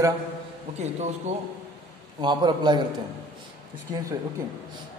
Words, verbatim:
Okay, तो उसको वहाँ पर अप्लाई करते हैं स्किन पे। ओके,